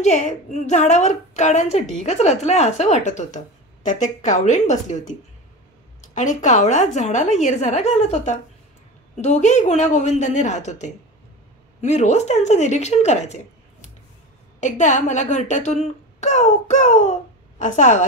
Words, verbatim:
म्हणजे झाडावर काड्यांसाठी एकच रचलाय असं वाटत होतं. त्यात एक कावळीण बसली होती आणि कावळा झाडाला येरझारा घालत होता. दोघेही गुण्यागोविंदांनी राहत होते. मी रोज त्यांचं निरीक्षण करायचे. एकदा मला घरट्यातून काव काव असा आवाज